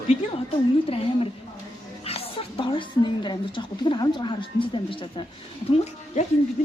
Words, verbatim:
Бид нэр одоо өнөөдөр амар асар дорс нэгдэр амьдарч байгаа хгүй. Бид нар арван зургаан хар ертөнцид амьдарч байгаа. Тэгвэл яг энэ бид